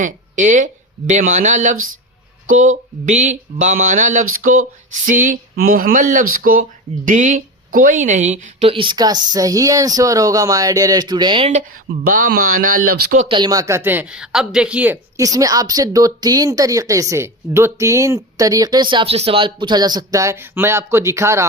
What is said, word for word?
ए बेमाना लफ्ज़ को, बी बामाना लफ्ज़ को, सी मुहम्मल लफ्ज़ को, डी कोई नहीं। तो इसका सही आंसर होगा माय डियर स्टूडेंट बामाना लफ्ज़ को कलिमा कहते हैं। अब देखिए इसमें आपसे दो तीन तरीके से दो तीन तरीके से आपसे सवाल पूछा जा सकता है, मैं आपको दिखा रहा